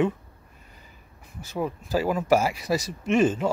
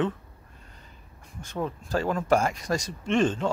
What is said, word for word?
So I'll take one of them back. They said, not